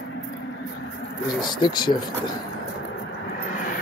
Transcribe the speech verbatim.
Dit is een stick shift.